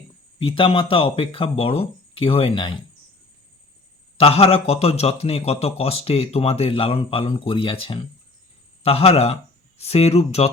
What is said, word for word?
পিতামাতা অপেক্ষা বড় কেহই নাই। তাহারা কত যত্নে কত কষ্টে তোমাদের লালন পালন করিয়াছেন, তাহারা সেরূপ যত্ন